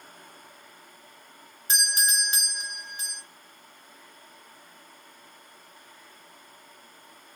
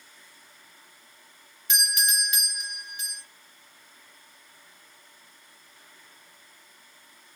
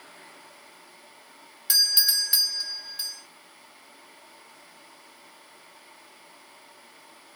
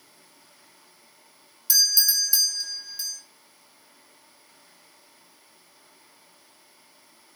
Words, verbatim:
(no speech)